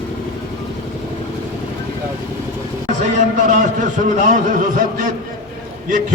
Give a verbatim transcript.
सही अंतर्राष्ट्रीय सुविधाओं से सुसज्जित ये